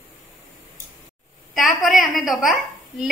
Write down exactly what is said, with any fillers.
तापरे आमे दबा